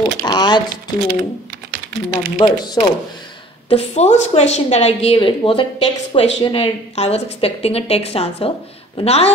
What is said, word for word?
add two numbers. So the first question that I gave it was a text question and I was expecting a text answer. But now